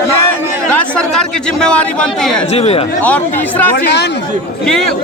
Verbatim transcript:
ये राज्य सरकार की जिम्मेवारी बनती है। जी भैया। और तीसरा चीज कि